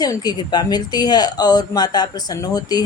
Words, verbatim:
उनकी कृपा मिलती है और माता प्रसन्न होती है।